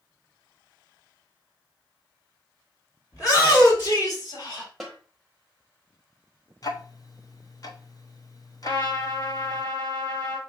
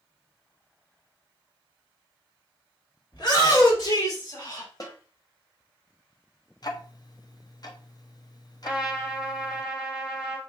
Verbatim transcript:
Oh, jeez.